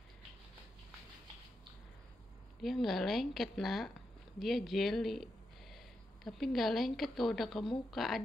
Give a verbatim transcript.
Dia nggak lengket nak, dia jelly tapi nggak lengket kalau udah ke muka.